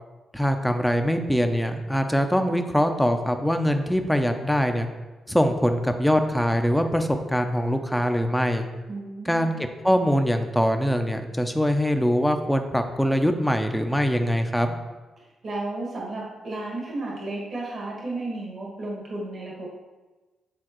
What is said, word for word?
ถ้ากำไรไม่เปลี่ยนเนี่ยอาจจะต้องวิเคราะห์ต่อครับว่าเงินที่ประหยัดได้เนี่ยส่งผลกับยอดขายหรือว่าประสบการณ์ของลูกค้าหรือไม่อืการเก็บมข้อมูลอย่างต่อเนื่องเนี่ยจะช่วยให้รู้ว่าควรปรับกลยุทธ์ใหม่หรือไม่ยังไงครับ แล้วสำหรับร้านขนาดเล็กล่ะคะที่ไม่มีงบลงทุนในระบบ